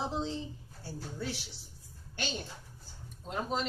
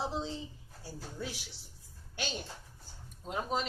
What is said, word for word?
bubbly and delicious. And what I'm going to